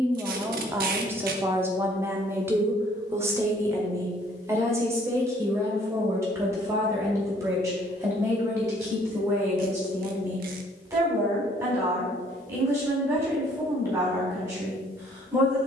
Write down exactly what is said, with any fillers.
Meanwhile, I, so far as one man may do, will stay the enemy. And as he spake, he ran forward toward the farther end of the bridge, and made ready to keep the way against the enemy. There were, and are, Englishmen better informed about our country, more than